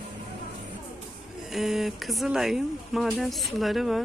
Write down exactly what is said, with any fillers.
Ee, Kızılay'ın maden suları var.